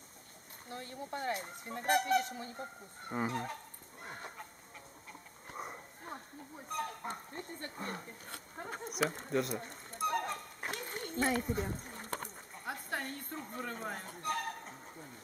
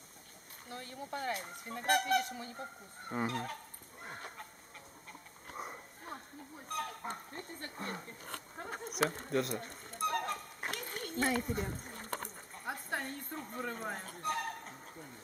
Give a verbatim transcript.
Но ему понравились. Виноград, видишь, ему не по вкусу. Угу. Все, держи. На, и тебе. Отстань, они с рук вырываем.